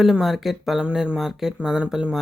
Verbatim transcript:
market, Palamaner market, Madanapalle market